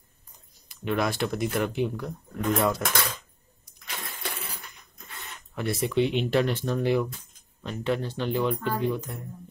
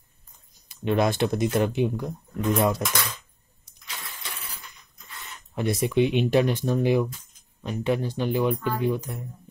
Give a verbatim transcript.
जो राष्ट्रपति तरफ भी उनका झुकाव रहता है। और जैसे कोई इंटरनेशनल लेवल इंटरनेशनल लेवल पर भी होता है,